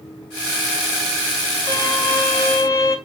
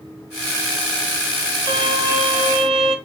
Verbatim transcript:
(no speech)